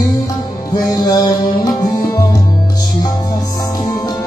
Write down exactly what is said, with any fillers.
về lần